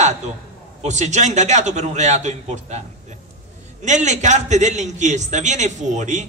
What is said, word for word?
fosse già indagato per un reato importante. Nelle carte dell'inchiesta viene fuori